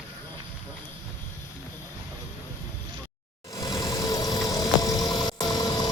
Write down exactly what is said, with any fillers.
(no speech)